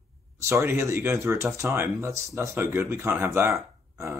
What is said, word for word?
sorry to hear that you're going through a tough time. That's that's no good. We can't have that. Uh,